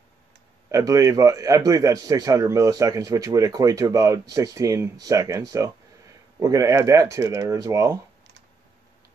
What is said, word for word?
I believe uh, I believe that's six hundred milliseconds, which would equate to about sixteen seconds. So we're going to add that to there as well.